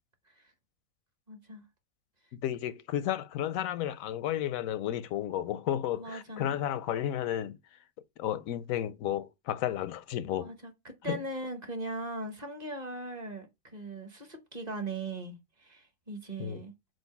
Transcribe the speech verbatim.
맞아. 근데 이제 그 사, 그런 사람을 안 걸리면은 운이 좋은 거고, 그런 맞아. 사람 걸리면은, 어, 인생 뭐, 박살 난 거지, 뭐. 맞아. 그때는 그냥 삼 개월 그 수습 기간에 이제 음.